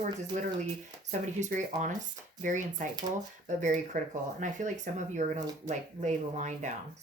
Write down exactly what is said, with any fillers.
Swords is literally somebody who's very honest, very insightful, but very critical. And I feel like some of you are going to like lay the line down.